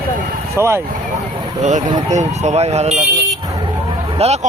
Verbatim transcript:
সবাই তো সবাই ভালো লাগলো দাদা।